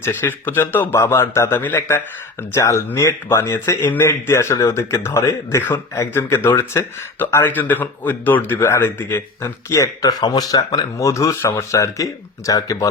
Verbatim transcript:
শেষ পর্যন্ত বাবা আর দাদা মিলে একটা জাল নেট বানিয়েছে, এই নেট দিয়ে আসলে ওদেরকে ধরে। দেখুন একজনকে ধরেছে, তো আরেকজন দেখুন ওই দৌড় দিবে আরেক দিকে। কি একটা সমস্যা, মানে মধুর সমস্যা আর কি, যাকে বলে।